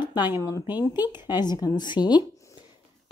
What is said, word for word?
diamond painting, as you can see.